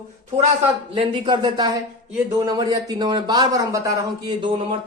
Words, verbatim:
थोड़ा सा लेंदी कर देता है। ये दो नंबर या तीन नंबर, बार बार हम बता रहा हूँ कि ये दो नंबर